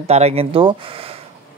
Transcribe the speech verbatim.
তারা কিন্তু